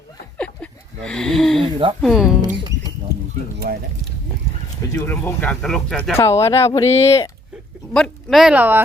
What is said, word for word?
นนี่นี่แล้วอืมนอนนี่ที่ไว้แล้วไปอยู่ลำโพงการตลกจ้าเขาว่าได้พอดีบดได้เหรอวะ